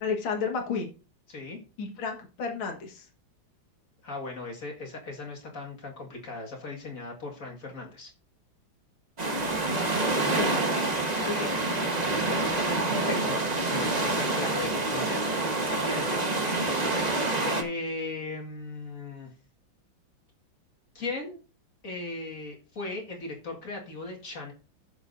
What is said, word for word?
Alexander McQueen Sí. y Frank Fernández. Ah, bueno, ese, esa, esa no está tan, tan complicada. Esa fue diseñada por Frank Fernández. Muy bien. Eh, ¿Quién eh, fue el director creativo de Chan